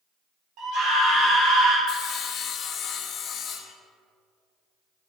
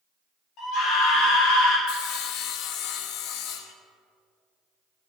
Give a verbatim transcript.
(no speech)